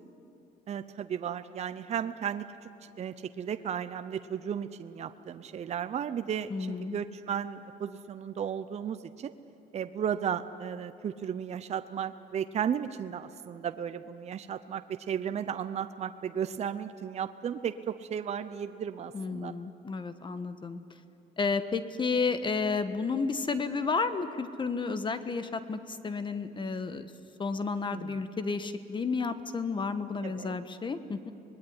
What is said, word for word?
Eee, tabii var. Yani hem kendi küçük ç eee, çekirdek ailemde çocuğum için yaptığım şeyler var. Bir Hı de şimdi hı. göçmen pozisyonunda olduğumuz için, eee, burada, eee, kültürümü yaşatmak ve kendim için de aslında, böyle, bunu yaşatmak ve çevreme de anlatmak ve göstermek için yaptığım pek çok şey var diyebilirim aslında. Hımm, evet, anladım. Eee, peki, eee, bunun bir sebebi var mı? Kültürünü özellikle yaşatmak istemenin, eee, son zamanlarda bir Hımm. ülke değişikliği mi yaptın? Var mı buna Evet. benzer bir şey? Hı hı.